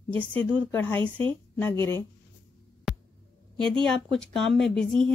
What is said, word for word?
जिससे दूध कढ़ाई से न गिरे। यदि आप कुछ काम में बिजी हैं